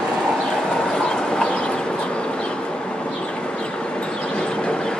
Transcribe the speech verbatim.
(no speech)